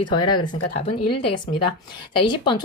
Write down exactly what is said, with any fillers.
더해라 그랬으니까 답은 일 되겠습니다. 자, 이십 번